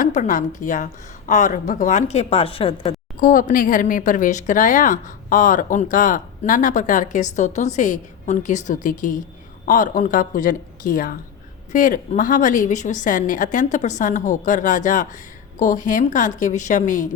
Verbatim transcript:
प्रणाम किया और भगवान के पार्षद को अपने घर में प्रवेश कराया और उनका नाना प्रकार के स्तोत्रों से उनकी स्तुति की और उनका पूजन किया। फिर महाबली विश्वसेन ने अत्यंत प्रसन्न होकर राजा को हेमकांत के विषय में